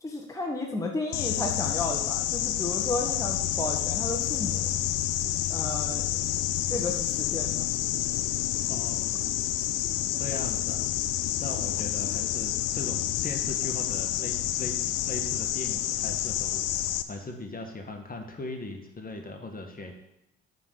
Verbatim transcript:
就是看你怎么定义他想要的吧。就是比如说他想保全他的父母，呃，这个是实现的。哦，这样子，那我觉得还是这种电视剧或者类类类似的电影不太适合我，还是比较喜欢看推理之类的或者悬